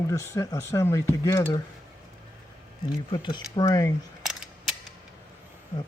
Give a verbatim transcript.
this assembly together, and you put the springs up